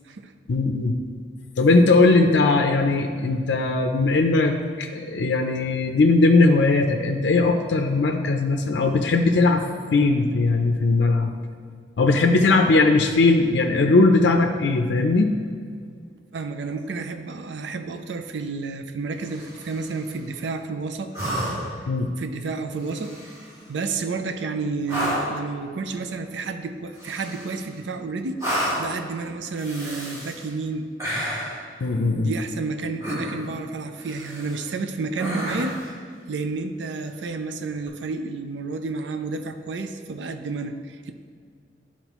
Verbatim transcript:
مم. طب انت قول لي انت، يعني انت بما انك يعني دي من ضمن هواياتك، انت ايه اكتر مركز مثلا، او بتحب تلعب فين في يعني في الملعب، او بتحب تلعب يعني مش فين، يعني الرول بتاعتك ايه، فاهمني؟ فاهمك. انا ممكن احب احب اكتر في ال- في المراكز الخلفيه، مثلا في الدفاع، في الوسط، مم. في الدفاع او في الوسط. بس برضك يعني لما ما بيكونش مثلا في حد كوي... في حد كويس في الدفاع اوريدي، بقدم انا مثلا باك يمين. دي مم. احسن مكان اماكن بعرف العب فيها، يعني انا مش ثابت في مكان معين. لان انت فاهم مثلا الفريق المره دي معاه مدافع كويس، فبقدم انا